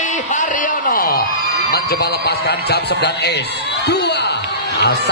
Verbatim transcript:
Haryono mencoba lepaskan jam sembilan es dua.